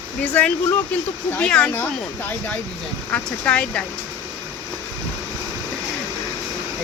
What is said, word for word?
ডিজাইনগুলো কিন্তু খুবই আনকমন, টাই ডাই ডিজাইন। আচ্ছা, টাই ডাই।